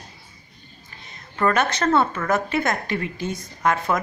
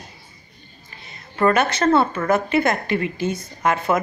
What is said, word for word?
Production or productive activities are further